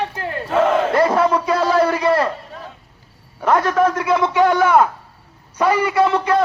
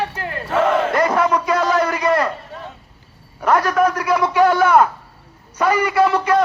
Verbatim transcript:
ದೇಶ ಮುಖ್ಯ ಅಲ್ಲ ಇವರಿಗೆ, ರಾಜತಾಂತ್ರಿಕ ಮುಖ್ಯ ಅಲ್ಲ, ಸೈನಿಕ ಮುಖ್ಯ